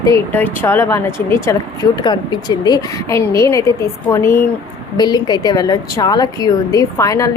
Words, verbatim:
ఈ టాయ్ చాలా బాగా నచ్చింది, చాలా క్యూట్గా అనిపించింది. అండ్ నేనైతే తీసుకొని బిల్లింగ్కి అయితే వెళ్ళాను. చాలా క్యూ ఉంది. ఫైనల్లీ